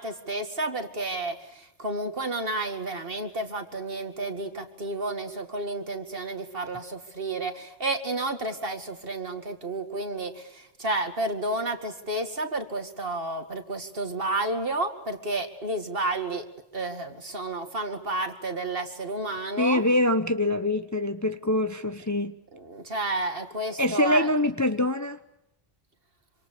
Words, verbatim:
te stessa, perché comunque non hai veramente fatto niente di cattivo con l'intenzione di farla soffrire, e inoltre stai soffrendo anche tu, quindi cioè perdona te stessa per questo, per questo sbaglio, perché gli sbagli eh, sono, fanno parte dell'essere Sì, è umano. vero, anche della vita, del percorso, sì. Cioè E questo se lei è... non mi perdona?